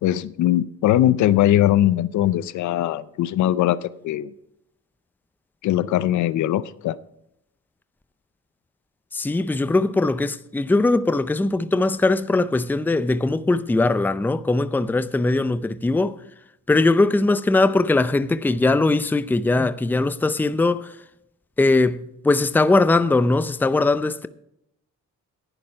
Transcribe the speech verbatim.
Pues mm, probablemente va a llegar un momento donde sea incluso más barata que, que la carne biológica. Sí, pues yo creo que por lo que es, yo creo que por lo que es un poquito más cara es por la cuestión de, de cómo cultivarla, ¿no? Cómo encontrar este medio nutritivo. Pero yo creo que es más que nada porque la gente que ya lo hizo y que ya, que ya lo está haciendo, eh, pues está guardando, ¿no? Se está guardando este